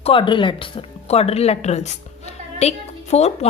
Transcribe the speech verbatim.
quadrilaterals. Quadrilaterals. Take four points.